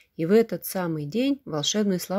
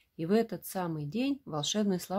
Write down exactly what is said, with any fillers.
И в этот самый день волшебные слова